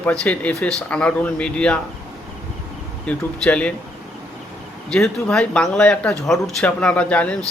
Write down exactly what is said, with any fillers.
পাচ্ছেন F S Anarul media YouTube channel. যেহেতু ভাই বাংলায় একটা ঝড় উঠছে আপনারা জানেন,